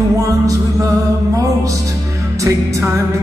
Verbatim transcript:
The ones we love most take time